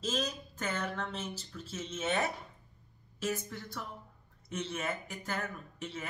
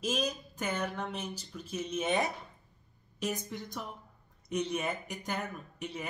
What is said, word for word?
eternamente, porque ele é espiritual, ele é eterno, ele é